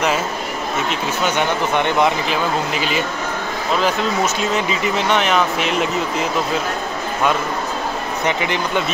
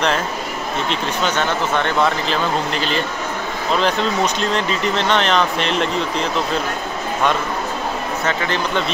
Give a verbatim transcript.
है क्योंकि क्रिसमस है ना, तो सारे बाहर निकले हुए घूमने के लिए। और वैसे भी मोस्टली में डीटी में ना यहाँ सेल लगी होती है, तो फिर हर सैटरडे मतलब